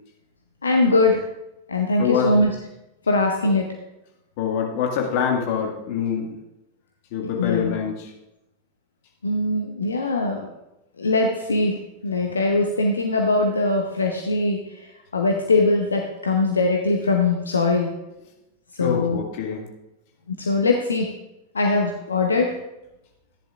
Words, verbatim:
I'm good, and thank So you so much what? for asking it. Oh, what? What's the plan for noon? You prepare your Yeah. lunch. Mm, yeah, let's see. Like I was thinking about the freshly uh, vegetables that comes directly from soil. Oh, So, okay. so let's see. I have ordered.